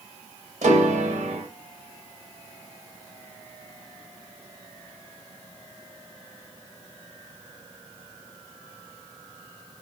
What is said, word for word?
(no speech)